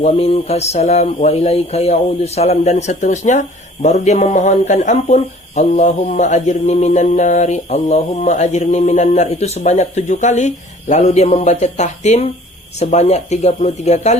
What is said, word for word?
wa minkas salam wa ilaika ya'udu salam, dan seterusnya. Baru dia memohonkan ampun, Allahumma ajirni minan nari, Allahumma ajirni minan nar, itu sebanyak tujuh kali. Lalu dia membaca tahtim sebanyak tiga puluh tiga kali.